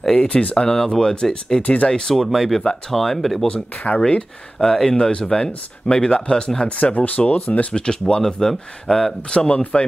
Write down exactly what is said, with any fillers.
It is, and in other words, it's, it is a sword maybe of that time, but it wasn't carried uh, in those events. Maybe that person had several swords and this was just one of them. Uh, someone famous